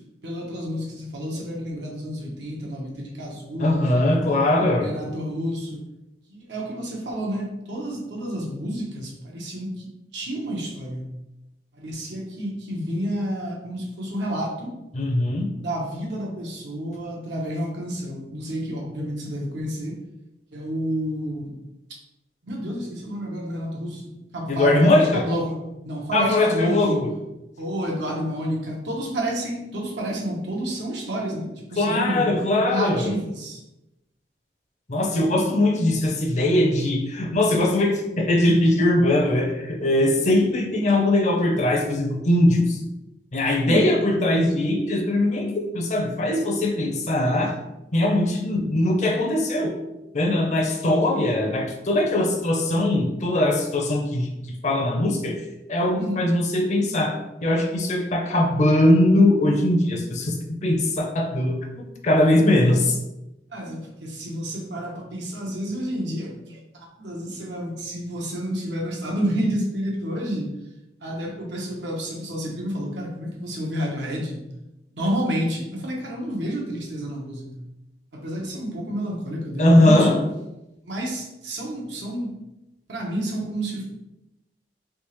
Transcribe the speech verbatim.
Pela pelas músicas que você falou, você deve lembrar dos anos oitenta, noventa de Cazuza, Aham, claro. Renato Russo, que é o que você falou, né? Todas, todas as músicas pareciam que tinham uma história. Parecia que, que vinha como se fosse um relato Uhum. da vida da pessoa através de uma canção. Não sei que, obviamente, você deve conhecer, que é o. Meu Deus, eu esqueci o nome agora do Renato Russo. Ca- Eduardo e Faroeste Mônica? Caboclo. Não, Ah, Faroeste Floresta Caboclo. Caboclo? Ô, Eduardo e Mônica. Todos parecem. Todos parecem, não, todos são histórias, né? Tipo, são Claro, claro. narrativas. Nossa, eu gosto muito disso, essa ideia de. Nossa, eu gosto muito de mídia urbana, né? É, sempre tem algo legal por trás, por exemplo, índios. É, a ideia por trás de índios, para mim, é incrível, sabe? Faz você pensar realmente no que aconteceu, né? Na, na história, na, toda aquela situação, toda a situação que, que fala na música, é algo que faz você pensar. Eu acho que isso é o que está acabando hoje em dia. As pessoas têm pensado cada vez menos. Mas é porque se você parar pra pensar, às vezes hoje em dia, às vezes você vai, se você não tiver no estado bem de espírito hoje, até o pessoal, o pessoal sempre me falou, cara, como é que você ouve Radiohead? Normalmente. Eu falei, cara, eu não vejo tristeza na música. Apesar de ser um pouco melancólica, eu tenho isso. Aham. Mas são, são para mim, são como se